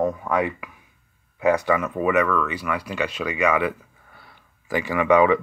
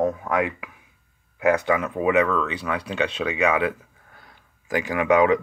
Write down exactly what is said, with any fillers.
I passed on it for whatever reason. I think I should have got it, thinking about it.